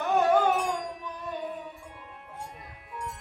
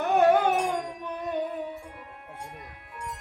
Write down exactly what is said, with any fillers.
(no speech)